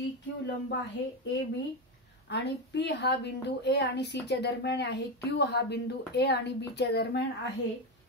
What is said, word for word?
Q लंब आहे A B आणि पी हा बिंदू ए आणि सी च्या दरम्यान आहे, क्यू हा बिंदू ए आणि बी च्या दरम्यान आहे